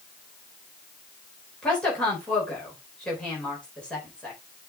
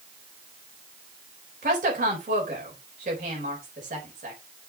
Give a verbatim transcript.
Presto con fuoco, Chopin marks the second section.